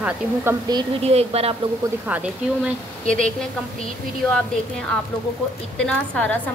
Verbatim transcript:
दिखाती हूँ complete video. एक बार आप लोगों को दिखा देती हूँ मैं। ये देख लें कंप्लीट वीडियो, आप देख लें, आप लोगों को इतना सारा